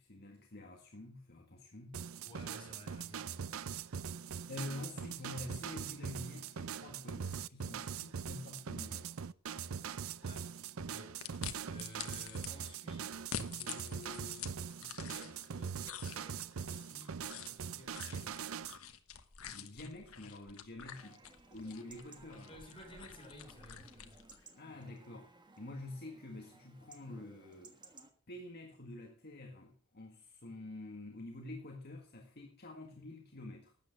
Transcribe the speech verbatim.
C'est une accélération, il faut faire attention. Ouais, ça va. Euh, ensuite, on a la sélection de la musique. Au niveau de l'équateur. Euh, c'est pas le diamètre, c'est le rayon. Ah d'accord. Et moi je sais que bah, si tu prends le périmètre de la Terre en son... au niveau de l'équateur, ça fait quarante mille kilomètres.